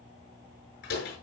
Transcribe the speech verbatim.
(no speech)